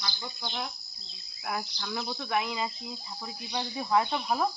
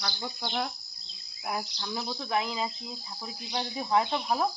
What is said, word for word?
ভাগবত কথা সামনের বছর যাই নাকি ঠাকুরের কৃপায় যদি হয় তো ভালো।